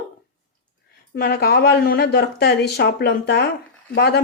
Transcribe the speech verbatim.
మనకు ఆవాల నూనె దొరుకుతుంది షాప్లో అంతా. బాదం